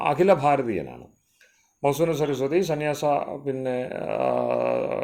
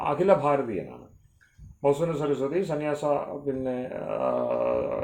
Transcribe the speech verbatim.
അഖില ഭാരതീയനാണ്. മൗസൂന സരസ്വതി സന്യാസ പിന്നെ